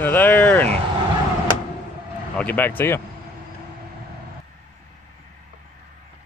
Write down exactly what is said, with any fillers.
there, and I'll get back to you.